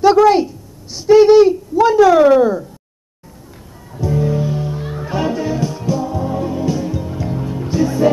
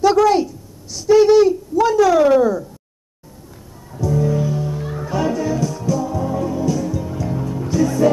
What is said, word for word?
the great Stevie Wonder.